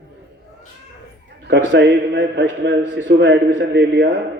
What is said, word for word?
कक्षा एक में फर्स्ट में शिशु में एडमिशन ले लिया।